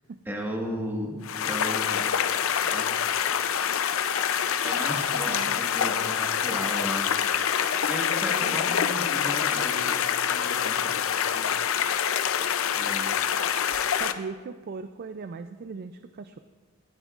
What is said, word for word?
É o é o é mais forte do que o natural, eu acho. Mas de certa forma eu consigo entender essa questão. Sabia que o porco ele é mais inteligente que o cachorro.